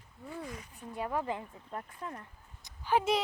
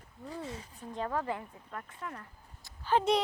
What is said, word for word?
Hmm, sincaba benzedi baksana. Hadi.